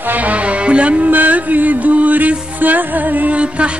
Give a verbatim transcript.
ولما بيدور السهر تحت